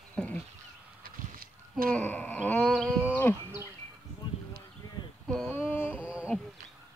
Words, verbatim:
Oh.